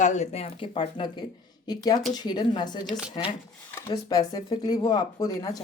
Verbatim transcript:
डाल लेते हैं आपके पार्टनर के कि क्या कुछ हिडन मैसेजेस हैं जो स्पेसिफिकली वो आपको देना